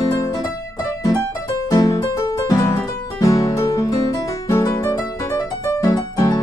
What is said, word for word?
(no speech)